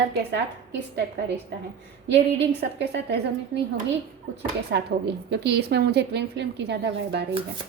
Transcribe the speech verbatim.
के साथ किस टाइप का रिश्ता है। ये रीडिंग सबके साथ रेजोनेट नहीं होगी, कुछ के साथ होगी, क्योंकि इसमें मुझे ट्विन फ्लेम की ज़्यादा वाइब आ रही है।